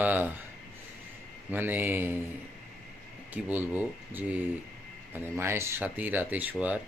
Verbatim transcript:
মানে কি বলবো যে মানে মায়ের সাথেই রাতে শোয়ার